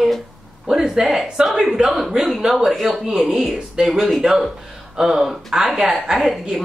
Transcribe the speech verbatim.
What is that? Some people don't really know what L P N is. They really don't. Um, I got, I had to get